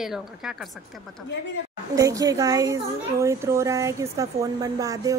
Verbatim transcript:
ये लोग क्या कर सकते हैं बताओ। देखिए गाइस, रोहित रो रहा है कि उसका फोन बनवा दे।